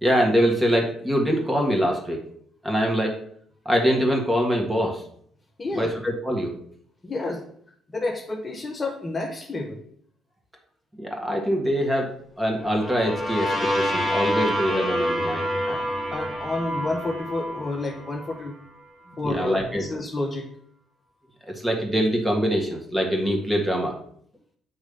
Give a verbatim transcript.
Yeah, and they will say like, "You didn't call me last week," and I am like, "I didn't even call my boss. Why Yes, should I call you?" yes, their expectations are next level. Yeah, I think they have an ultra H D expectation. Always they have on their mind. And on one forty-four, or like one forty-four Yeah, like it, pixels logic. it's like a Delta combinations, like a nuclear drama.